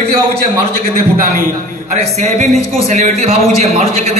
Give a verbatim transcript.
भावुचे मारुचे केते फुटानी अरे से भी निज को सेलिब्रिटी भावुचे मारुचे केते